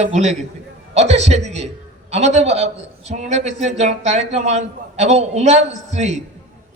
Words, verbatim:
ভুলে গেছে। অর্থাৎ সেদিকে আমাদের সংগঠনের প্রেসিডেন্ট জনাব তারেক রহমান এবং উনার স্ত্রী